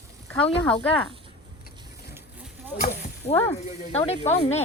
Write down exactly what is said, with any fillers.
Khâu như hậu cơ. Wow, tao đi bông nè.